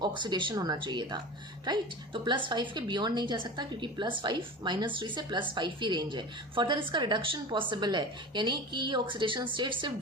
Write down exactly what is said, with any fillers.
Oxidation होना चाहिए था, राइट। तो प्लस फाइव के बियॉन्ड नहीं जा सकता क्योंकि प्लस फाइव माइनस थ्री से प्लस फाइव ही रेंज है। फर्दर इसका रिडक्शन पॉसिबल है, यानी कि ऑक्सीडेशन स्टेट सिर्फ